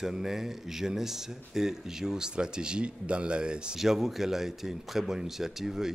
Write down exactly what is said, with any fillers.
jeunesse et géostratégie dans l'A E S. J'avoue qu'elle a été une très bonne initiative.